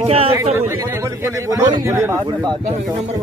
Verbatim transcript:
क्या